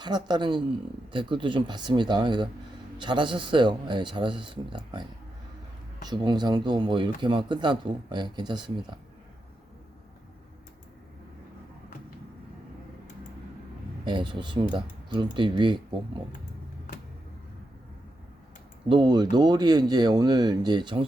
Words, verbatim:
팔았다는 댓글도 좀 봤습니다. 그래서 잘하셨어요. 예, 잘하셨습니다. 예. 주봉상도 뭐 이렇게만 끝나도 예, 괜찮습니다. 예, 좋습니다. 구름대 위에 있고 뭐 노을, 노을이 이제 오늘 이제 정